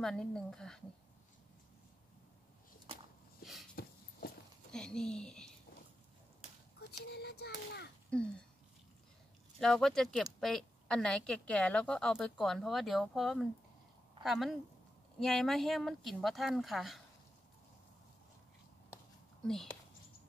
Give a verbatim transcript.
มานิดนึงค่ะนี่นี่ก็ชิ้นนั้นละจานล่ะอืมเราก็จะเก็บไปอันไหนแก่ๆแล้วก็เอาไปก่อนเพราะว่าเดี๋ยวเพราะว่ามันถ้ามันใหญ่มาแห้งมันกลิ่นบ่ทันค่ะนี่